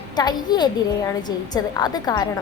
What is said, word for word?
Tie എതിരെയാണ് ജയിച്ചത്. അത് കാരണം